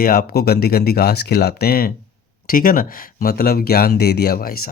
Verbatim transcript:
ये आपको गंदी गंदी घास खिलाते हैं, ठीक है ना, मतलब ज्ञान दे दिया भाई साहब।